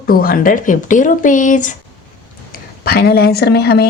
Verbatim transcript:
Two hundred fifty rupees. Final answer में हमें